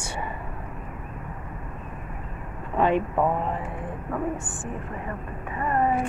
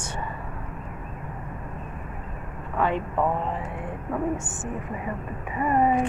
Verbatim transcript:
I bought, let me see if I have the tag.